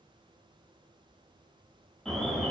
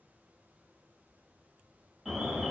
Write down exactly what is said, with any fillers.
(no speech)